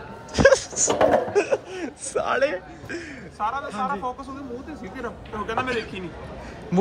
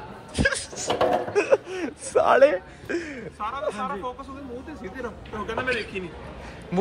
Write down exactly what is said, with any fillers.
ਸਾਲੇ ਸਾਰਾ ਦਾ ਸਾਰਾ ਫੋਕਸ ਉਹਦੇ ਮੂੰਹ ਤੇ ਸੀ, ਤੇਰਾ ਉਹ ਕਹਿੰਦਾ ਮੈਂ ਦੇਖੀ ਨਹੀਂ।